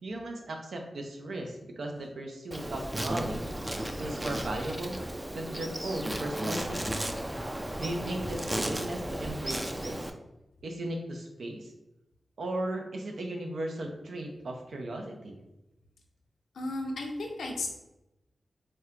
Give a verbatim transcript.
Humans accept this risk because the pursuit of knowledge is more valuable than their own personal peace. Do you think this willingness to embrace risk is unique to space, or is it a universal trait of curiosity? Um, I think I'd